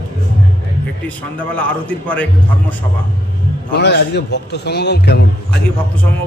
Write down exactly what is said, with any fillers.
একটি সন্ধ্যাবেলা আরতির পরে একটি ধর্মসভা। আজকে ভক্ত সমাগম কেমন? আজকে ভক্ত সমাগম